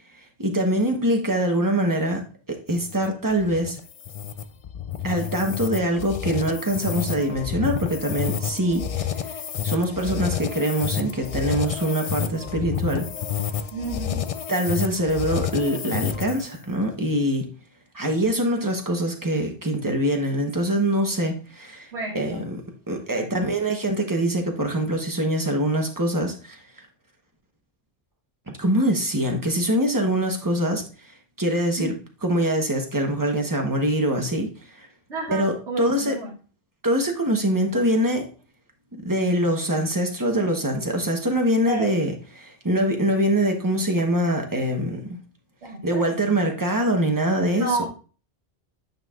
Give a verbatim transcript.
Y también implica de alguna manera estar tal vez al tanto de algo que no alcanzamos a dimensionar, porque también sí somos personas que creemos en que tenemos una parte espiritual, tal vez el cerebro la alcanza, ¿no? Y ahí ya son otras cosas que, que intervienen. Entonces no sé. Bueno. Eh, eh, también hay gente que dice que, por ejemplo, si sueñas algunas cosas, ¿cómo decían? Que si sueñas algunas cosas, quiere decir, como ya decías, que a lo mejor alguien se va a morir o así. Ajá, pero todo ese, todo ese conocimiento viene de los ancestros de los ancestros. O sea, esto no viene de, no, no viene de, ¿cómo se llama? Eh, de Walter Mercado ni nada de eso. No.